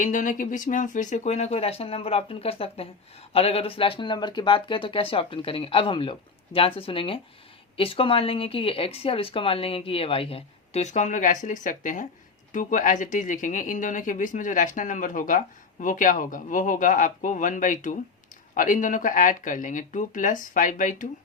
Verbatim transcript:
इन दोनों के बीच में हम फिर से कोई ना कोई रैशनल नंबर ऑप्टेन कर सकते हैं। और अगर उस रैशनल नंबर की बात करें तो कैसे ऑप्टेन करेंगे, अब हम लोग ध्यान से सुनेंगे। इसको मान लेंगे कि ये x है और इसको मान लेंगे कि ये y है, तो इसको हम लोग ऐसे लिख सकते हैं, टू को एज इट इज लिखेंगे। इन दोनों के बीच में जो रैशनल नंबर होगा वो क्या होगा, वो होगा आपको वन बाई टू, और इन दोनों को ऐड कर लेंगे, two plus five by two